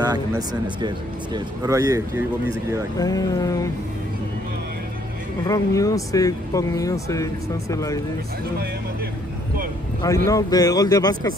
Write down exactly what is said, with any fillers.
Back and listen, it's good, it's good. What about you? Do you what music do you like? Um, rock music, pop music, something like this. I know the all the Vasca